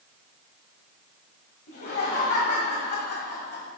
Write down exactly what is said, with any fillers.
(no speech)